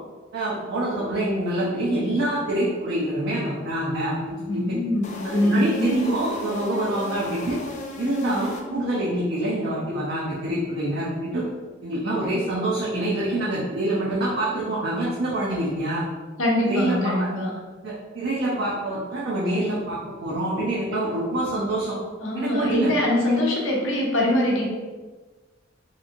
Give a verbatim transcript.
அ போனதுக்கப்புறம் எங்களுக்கு நல்லபடியா எல்லா திரைத்துறையினருமே அங்க வராங்க அப்படின்னு சொல்லிட்டு, அது முன்னாடியே தெரியும். இவங்க வருவாங்க அப்படின்னு. இருந்தாலும் கூடுதல் எண்ணிக்கையில இந்த வாட்டி வராங்க திரைத்துறையினர் அப்படின்ட்டு எங்களுக்கெல்லாம் ஒரே சந்தோஷம். ஏன்னா இதுவரைக்கும் நாங்க திரையில மட்டும் தான் பார்த்துருக்கோம். நாங்கலாம் சின்ன குழந்தைங்க இல்லையா? திரையில கண்டிப்பாங்க, பா கண்டிப்பா. இந்த திரையில பார்த்தவர தான் நம்ம நேர்ல பார்க்க போறோம் அப்படின்னு எனக்கெல்லாம் ரொம்ப சந்தோஷம். ஆ, எனக்கு மட்டும் இல்ல. எங்க அந்த சந்தோஷத்த எப்படி பரிமாறிட்டீங்க?